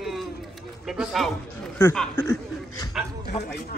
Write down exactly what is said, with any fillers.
เป็นพระเจ้า